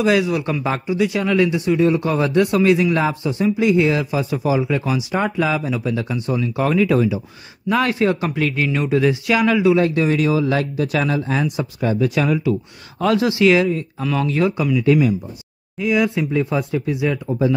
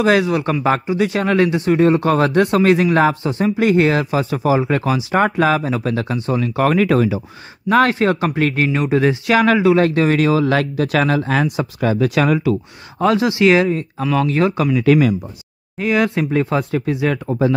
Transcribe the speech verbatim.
Hello guys, welcome back to the channel. In this video we'll cover this amazing lab. So simply here, first of all click on start lab and open the console incognito window. Now if you are completely new to this channel, do like the video, like the channel and subscribe the channel too. Also share among your community members. Here simply first step is that open the